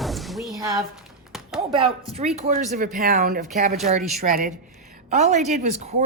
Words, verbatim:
We have, oh, about three quarters of a pound of cabbage already shredded. All I did was quarter